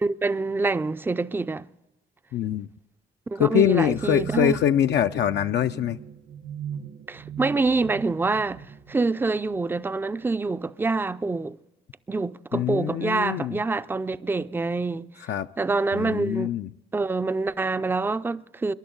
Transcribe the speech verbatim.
มันเป็นแหล่งเศรษฐกิจอะอืมมันก็มีคือพี่มีหลายที่ได้ เคยเคยเคยมีแถวแถวนั้นด้วยใช่ไหมไม่มีหมายถึงว่าคือเคยอยู่แต่ตอนนั้นคืออยู่กับย่าปู่อยู่อืกับปู่กับย่ากับย่ามตอนเด็กๆไงครับแต่ตอนนั้อืนมันมเออมันนานมาแล้วก็คือ